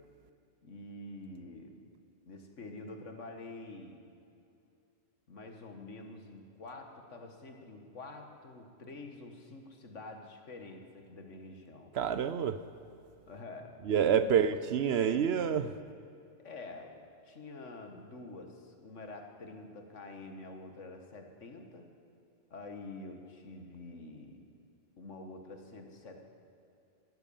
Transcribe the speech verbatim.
E nesse período eu trabalhei mais ou menos em quatro, estava sempre em quatro, três ou cinco cidades diferentes aqui da minha região. Caramba! É. E é pertinho aí? É, tinha duas, uma era trinta quilômetros, a outra era setenta. Aí eu tive uma outra cento e setenta,